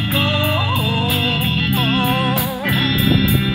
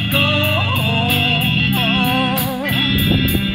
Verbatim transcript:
(no speech)